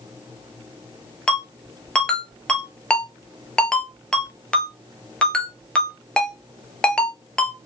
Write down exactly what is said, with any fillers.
(no speech)